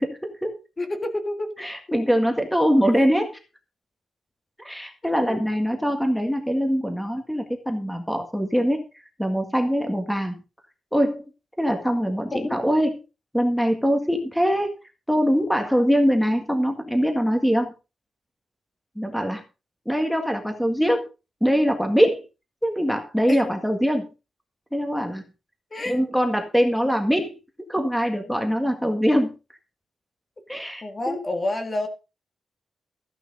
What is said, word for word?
Bình thường nó sẽ tô màu đen hết. Thế là lần này nó cho con đấy là cái lưng của nó, tức là cái phần mà vỏ sầu riêng ấy, là màu xanh với lại màu vàng. Ôi, thế là xong rồi bọn chị bảo: "Ôi, lần này tô xịn thế, tô đúng quả sầu riêng rồi này." Xong nó em biết nó nói gì không? Nó bảo là "Đây đâu phải là quả sầu riêng, đây là quả mít." Thế mình bảo: "Đây là quả sầu riêng." Thế nó bảo là "Nhưng con đặt tên nó là mít, không ai được gọi nó là sầu riêng." Ủa, ủa, lơ